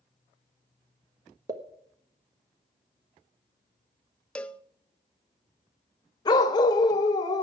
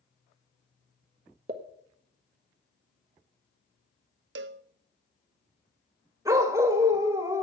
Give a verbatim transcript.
(no speech)